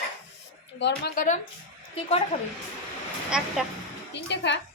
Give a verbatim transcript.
গরমা গরম তুই কটা খাবি? একটা। তিনটে খা।